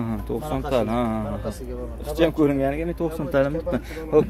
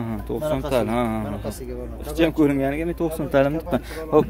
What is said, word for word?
to'qson tali. Ha. Siz ham ko'ringaniga men to'qson talimi debman. Xo'p,